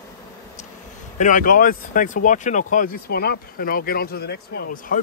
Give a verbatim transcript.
Anyway, guys, thanks for watching. I'll close this one up and I'll get on to the next one. I was hoping